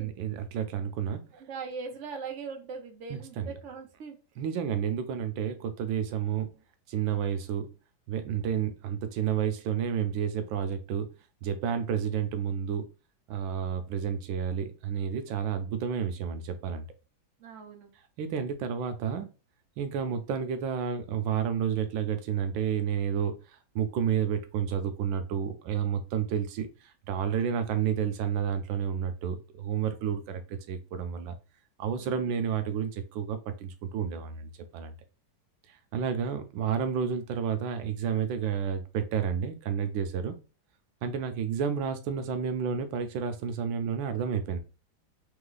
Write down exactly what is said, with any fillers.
అట్లా అట్లా అనుకున్నా. ఆ ఏజ్‌లో అలాగే ఉంటది. దేని మీద ఖచ్చితంగా. కాన్సంట్రేట్ నిజంగండి. ఎందుకనంటే కొత్త దేశము, చిన్న వయసు వె అంటే అంత చిన్న వయసులోనే మేము చేసే ప్రాజెక్టు జపాన్ ప్రెసిడెంట్ ముందు ఆహ్, ప్రెజెంట్ చేయాలి అనేది చాలా అద్భుతమైన విషయం అండి చెప్పాలంటే. అవును. అయితే అండి తర్వాత ఇంకా మొత్తానికైతే వారం రోజులు ఎట్లా గడిచిందంటే నేనేదో ముక్కు మీద పెట్టుకొని చదువుకున్నట్టు, ఏదో మొత్తం తెలిసి అంటే ఆల్రెడీ నాకు అన్నీ తెలుసన్న దాంట్లోనే ఉన్నట్టు, హోంవర్క్‌లు కూడా కరెక్ట్‌గా చేయకపోవడం వల్ల, అవసరం లేని వాటి గురించి ఎక్కువగా పట్టించుకుంటూ ఉండేవాడినండి చెప్పాలంటే. అలాగా వారం రోజుల తర్వాత ఎగ్జామ్ అయితే గా పెట్టారండి. కండక్ట్ చేశారు. అంటే నాకు ఎగ్జామ్ రాస్తున్న సమయంలోనే, పరీక్ష రాస్తున్న సమయంలోనే అర్థమైపోయింది.